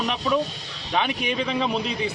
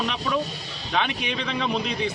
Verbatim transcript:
ఉన్నప్పుడు దానికి ఏ విధంగా ముందుకు